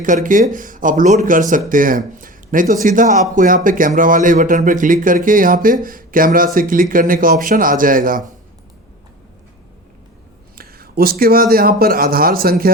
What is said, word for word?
करके अपलोड कर सकते हैं। नहीं तो सीधा आपको यहाँ पे कैमरा वाले बटन पर क्लिक करके यहाँ पे कैमरा से क्लिक करने का ऑप्शन आ जाएगा। उसके बाद यहाँ पर आधार संख्या